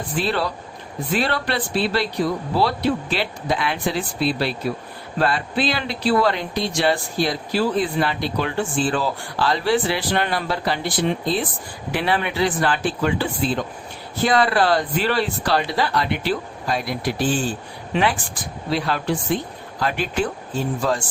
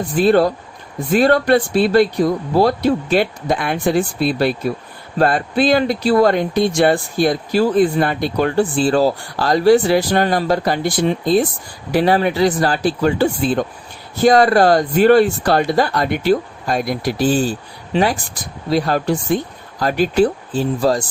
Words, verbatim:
zero, zero plus p by q, both you get the answer is p by q. Where p and q are integers, here q is not equal to zero. Always rational number condition is denominator is not equal to zero. Here uh, zero is called the additive identity. Next we have to see additive inverse.